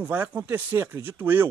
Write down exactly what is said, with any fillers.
Não vai acontecer, acredito eu.